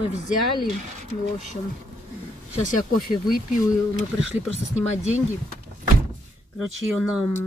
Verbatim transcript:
Мы взяли, в общем, сейчас я кофе выпью, мы пришли просто снимать деньги. Короче, ее нам